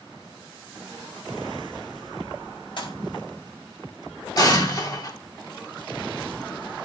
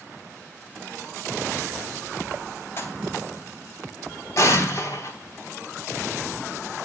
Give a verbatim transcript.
(no speech)